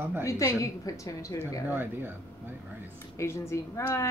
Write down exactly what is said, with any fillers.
You'd think you could put two and two together. I have no idea. White rice. Asians eat rice.